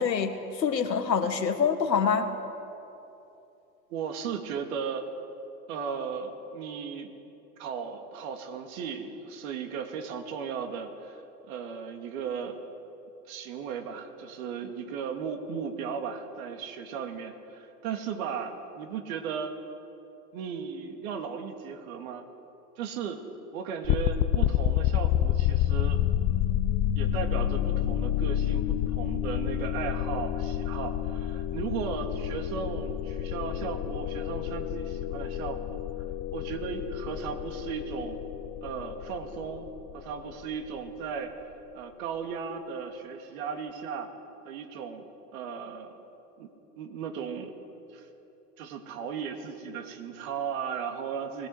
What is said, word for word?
对树立很好的学风，不好吗？我是觉得，呃，你考好成绩是一个非常重要的，呃，一个行为吧，就是一个目目标吧，在学校里面。但是吧，你不觉得你要劳逸结合吗？就是我感觉不同的校服其实也代表着不同的个性、不同的那个爱好、喜好。如果学生取消校服，学生穿自己喜欢的校服，我觉得何尝不是一种呃放松，何尝不是一种在呃高压的学习压力下的一种呃嗯嗯那种就是陶冶自己的情操啊，然后让自己